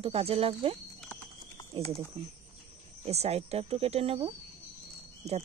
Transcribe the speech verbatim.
তো কাজে লাগবে। এই যে দেখুন, এই সাইডটা একটু কেটে নেব যাতে